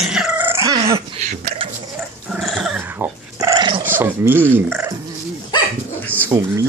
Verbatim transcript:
Wow. So mean. So mean.